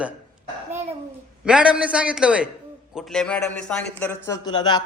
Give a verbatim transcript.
मॅडमने सांगितलं वय? कुठल्या मॅडमने सांगितलं? चल तुला दाखव.